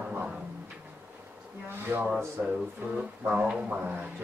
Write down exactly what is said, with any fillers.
mộng do sự phước báo mà